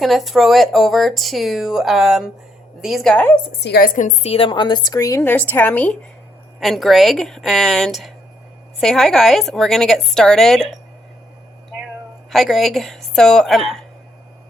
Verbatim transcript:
Gonna throw it over to um, these guys so you guys can see them on the screen. There's Tammy and Greg, and say hi guys. We're gonna get started. Hello. Hi Greg. So um,